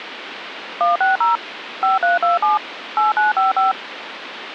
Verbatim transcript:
(no speech)